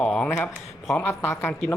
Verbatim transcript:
สองนะครับพร้อมอัตราการกินน้